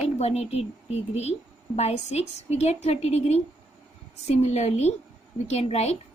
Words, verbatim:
at one hundred eighty degree by six, we get thirty degree. Similarly, we can write